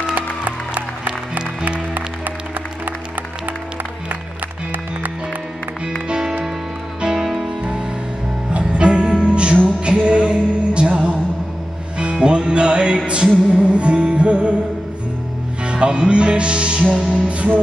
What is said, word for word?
One night to the earth, a mission from